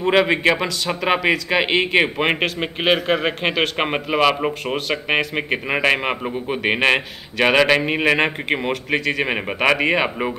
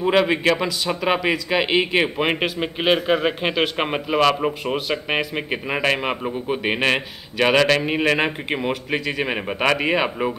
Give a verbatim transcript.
पूरा विज्ञापन सत्रह पेज का एक एक पॉइंट इसमें क्लियर कर रखे हैं, तो इसका मतलब आप लोग सोच सकते हैं इसमें कितना टाइम आप लोगों को देना है। ज़्यादा टाइम नहीं लेना क्योंकि मोस्टली चीज़ें मैंने बता दी है। आप लोग